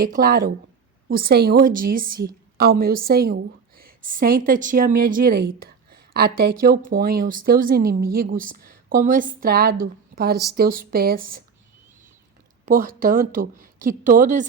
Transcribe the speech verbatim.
declarou: o Senhor disse ao meu Senhor: senta-te à minha direita, até que eu ponha os teus inimigos como estrado para os teus pés. Portanto, que todo